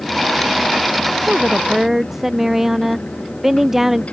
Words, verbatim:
"Poor little bird," said Mariana, bending down and